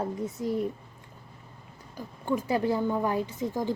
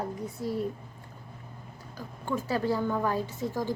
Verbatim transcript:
ਲੱਗੀ ਸੀ ਕੁੜਤਾ ਪਜਾਮਾ ਵਾਈਟ ਸੀ ਤਾਂ ਉਹਦੀ